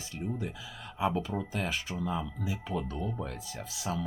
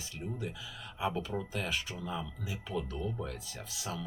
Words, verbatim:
люди, або про те, що нам не подобається в самому